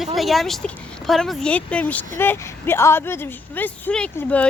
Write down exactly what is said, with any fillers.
gelmiştik. Paramız yetmemişti ve bir abi ödemiş ve sürekli böyle